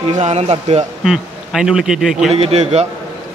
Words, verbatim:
ഈ സാധനം തട്ടുക, അതിൻ്റെ ഉള്ളിൽ കയറ്റി വെക്കുക കയറ്റി വെക്കുക